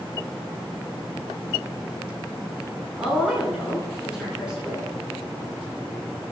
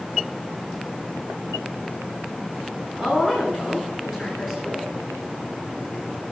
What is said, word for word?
Oh, I don't know.